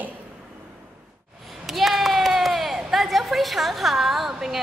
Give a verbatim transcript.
耶，大家非常好，เป็นไง